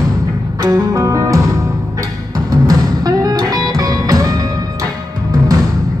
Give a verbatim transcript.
(no speech)